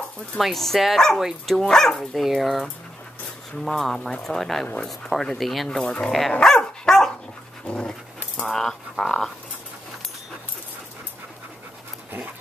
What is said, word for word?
What's my sad boy doing over there? Mom, I thought I was part of the indoor cat. Ah, ah.